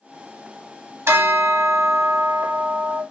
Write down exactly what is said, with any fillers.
(no speech)